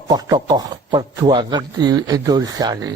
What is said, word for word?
tokoh-tokoh perjuangan di Indonesia ini.